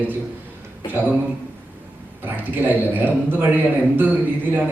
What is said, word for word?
പക്ഷെ അതൊന്നും പ്രാക്ടിക്കലായില്ല. വേറെ എന്ത് വഴിയാണ്, എന്ത് രീതിയിലാണ്